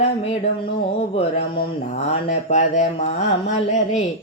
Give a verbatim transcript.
மிடும் நூபுரமும் நான பதமாமலரே